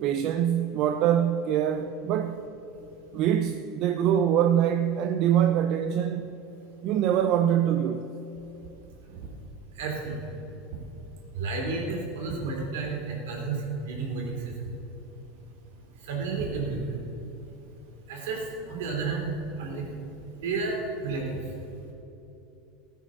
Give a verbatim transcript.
patience, water, care. But weeds, they grow overnight and demand attention you never wanted to give. Absolutely. Live relatives always multiplied like cousins during wedding season, suddenly everywhere. Assets, on the other hand, are like dear relatives.